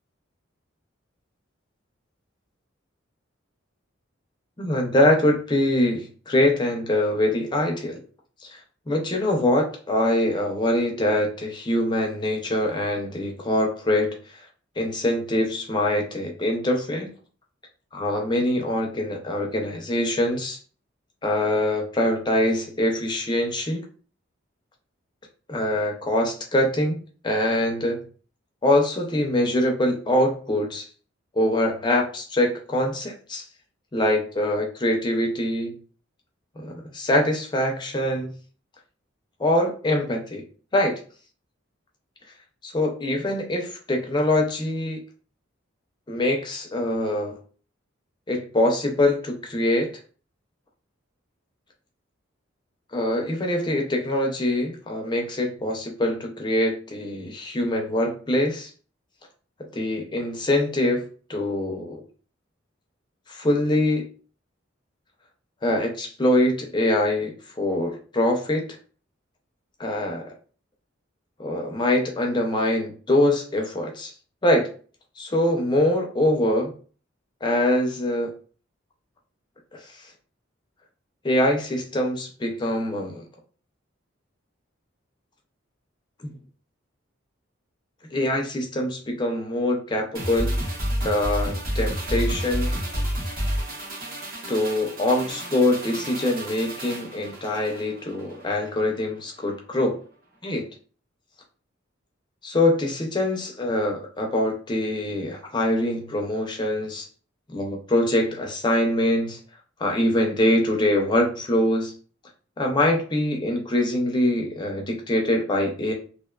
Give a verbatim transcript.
Uh, that would be great and uh, very ideal. But you know what? I uh, worry that human nature and the corporate incentives might uh, interfere. Uh, many organ organizations uh, prioritize efficiency, uh, cost cutting, and also the measurable outputs over abstract concepts like uh, creativity, uh, satisfaction, or empathy, right? So even if technology makes uh, it possible to create, uh, even if the technology uh, makes it possible to create the human workplace, the incentive to fully uh, exploit A I for profit uh, uh, might undermine those efforts, right? So, moreover, as uh, A I systems become uh, A I systems become more capable, the temptation to outscore decision making entirely to algorithms could grow. Right. So decisions uh, about the hiring, promotions, uh, project assignments, uh, even day-to-day workflows uh, might be increasingly uh, dictated by A I.